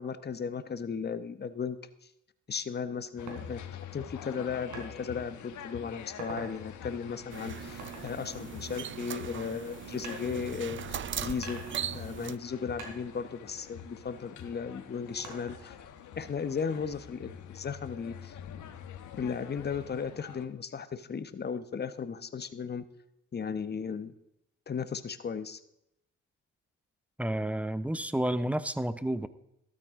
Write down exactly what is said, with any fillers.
مركز زي مركز ال- ال- الوينج الشمال مثلا، إن إحنا حاطين فيه كذا لاعب كذا لاعب كلهم على مستوى عالي. نتكلم مثلا عن آه، أشرف بن شرقي، آه، تريزيجيه، آه، زيزو. آه، مع إن زيزو بيلعب يمين برضه بس بيفضل ال- الوينج الشمال. إحنا إزاي نوظف ال- ال- الزخم ال- اللاعبين ده بطريقة تخدم مصلحة الفريق في الأول وفي الآخر، وما يحصلش بينهم يعني تنافس مش كويس. آه بص، هو المنافسة مطلوبة،